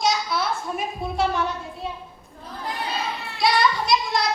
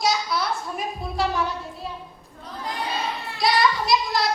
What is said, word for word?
क्या आप हमें फूल का माला दे दिया? क्या आप हमें